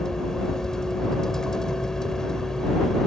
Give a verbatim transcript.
(no speech)